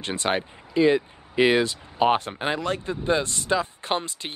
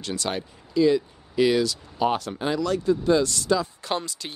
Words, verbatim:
inside. It is awesome, and I like that the stuff comes to